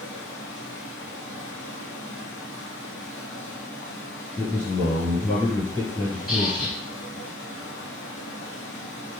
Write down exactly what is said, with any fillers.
It was low, and Robert would fit vegetation.